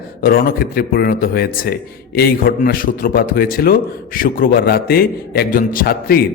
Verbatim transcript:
রণক্ষেত্রে পরিণত হয়েছে। এই ঘটনার সূত্রপাত হয়েছিল শুক্রবার রাতে একজন ছাত্রীর